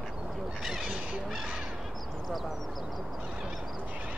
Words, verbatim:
Video technicien, nous avons